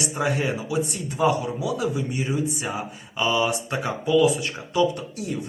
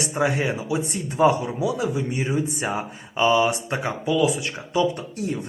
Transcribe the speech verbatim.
естрогену. Оці два гормони вимірюється а, така полосочка. Тобто і в